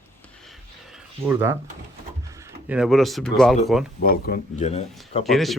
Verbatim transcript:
Buradan yine burası bir burası balkon. Balkon gene kapattık. Geniş